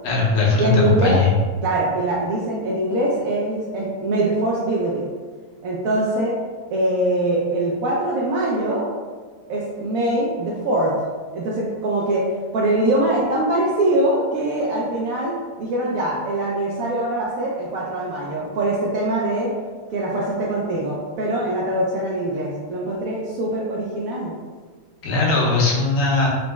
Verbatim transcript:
Claro, claro, Y no te en inglés, acompañe. claro, y la, dicen en inglés es, es May the Force be with you. Entonces, eh, el cuatro de mayo es May the fourth. Entonces, como que por el idioma es tan parecido que al final dijeron ya, el aniversario ahora va a ser el cuatro de mayo, por ese tema de que la fuerza esté contigo, pero en la traducción al inglés. Lo encontré súper original. Claro, es una,